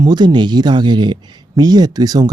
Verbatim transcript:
မိုးတင်နေရေးသားခဲ့တဲ့မိရဲ့သွေးဆုံ